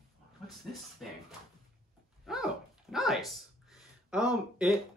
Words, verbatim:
What's this thing? Oh, nice. Um, it